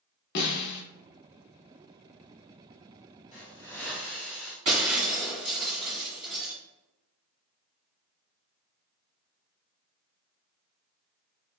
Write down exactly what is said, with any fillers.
(no speech)